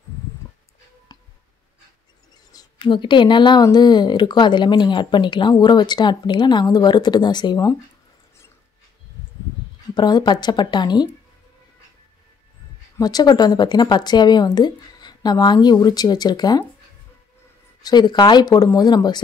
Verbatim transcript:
உங்ககிட்ட என்னெல்லாம் வந்து இருக்கோ அது எல்லாமே நீங்கள் ஆட் பண்ணிக்கலாம். ஊற வச்சுட்டு ஆட் பண்ணிக்கலாம். நாங்கள் வந்து வறுத்துட்டு தான் செய்வோம். அப்புறம் வந்து பச்சை பட்டாணி, மொச்சக்கொட்டை வந்து பார்த்திங்கன்னா பச்சையாகவே வந்து நான் வாங்கி உரித்து வச்சுருக்கேன். ஸோ இது காய் போடும்போது நம்ம